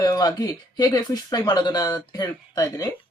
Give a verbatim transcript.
ವಾಗಿ ಹೇಗೆ fish fry ಮಾಡೋದನ್ನ ಹೇಳ್ತಾ ಇದ್ದೀನಿ.